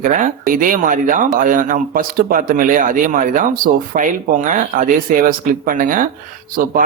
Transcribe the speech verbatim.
இதே மாதிரி தான் நம்ம ஃபர்ஸ்ட் பார்த்தோம் இல்லையா, அதே மாதிரி தான். ஸோ ஃபைல் போங்க, அதே சேவ் அஸ் கிளிக் பண்ணுங்க. ஸோ